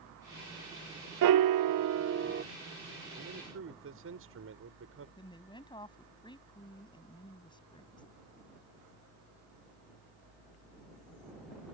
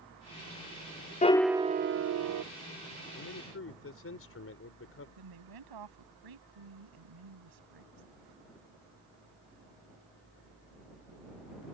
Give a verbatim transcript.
This instrument would become. Then they went off with great glee and many whisperings.